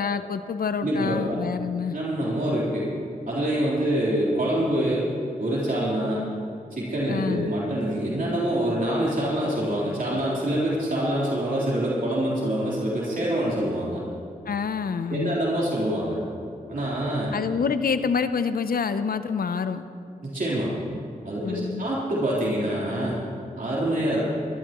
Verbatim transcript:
அ கொத்து பரோட்டா புரியுதுங்களா? வேற என்ன? என்னென்ன மோர் இருக்கு. அதுலயும் வந்து குழம்பு, ஒரு சால்னா, சிக்கன் இருக்கு, ஆ. மட்டன் இருக்கு. என்னென்னமோ ஒரு நாலு சால்னா சொல்லுவாங்க. சால்னா சில பேர் சால்னான்னு சொல்லுவாங்க. சில பேர் குழம்புன்னு சொல்லுவாங்க. சில பேர் சேர்வான்னு சொல்லுவாங்க. ஆ. என்னென்னமோ சொல்லுவாங்க. ஆனா அது ஊருக்கு ஏத்த மாரி கொஞ்சம் கொஞ்சம் அது மாத்திரம் மாறும். நிச்சயமா. அது போய் ம். சாப்ட்டு பார்த்தீங்கன்னா, அருமையா இருக்கும்.